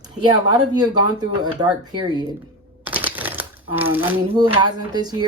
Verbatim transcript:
Yeah, a lot of you have gone through a dark period. Um, I mean, who hasn't this year?